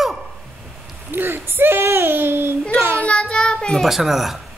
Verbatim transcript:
Sí. No, no, no pasa nada.